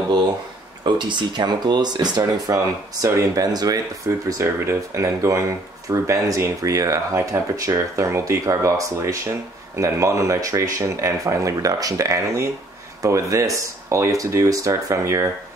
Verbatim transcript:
O T C chemicals is starting from sodium benzoate, the food preservative, and then going through benzene via a high temperature thermal decarboxylation, and then mononitration, and finally reduction to aniline. But with this, all you have to do is start from your